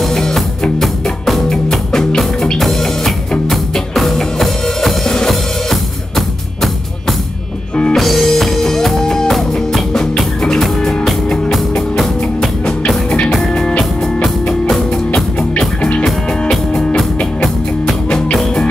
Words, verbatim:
(no speech)